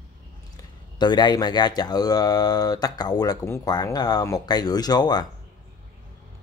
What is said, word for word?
Từ đây mà ra chợ uh, Tắc Cậu là cũng khoảng uh, một cây rưỡi số à.